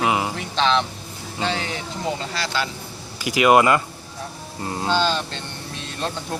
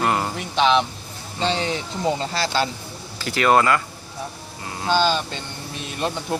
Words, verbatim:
วิ่งตามได้ชั่วโมงละห้าตัน พี ที โอ เนาะถ้าเป็นมีรถบรรทุก